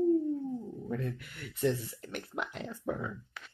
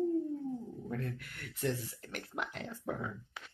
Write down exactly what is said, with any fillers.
And it says, it makes my ass burn.